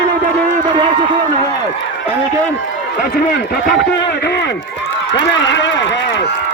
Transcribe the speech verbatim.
And again, that's one. Come on, come on. Come on,